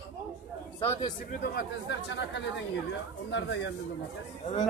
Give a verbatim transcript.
Sade sivri domatesler Çanakkale'den geliyor. Onlar da yerli domates. Evet.